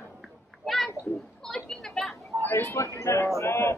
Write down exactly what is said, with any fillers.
Yeah, she's pushing the back.